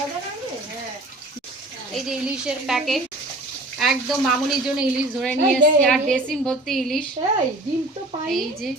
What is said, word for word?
এই যে ইলিশের প্যাকেট, একদম মামুনির জন্য ইলিশ ধরে নিয়ে এসেছি, আর বেসিন ভর্তি ইলিশ। এই যে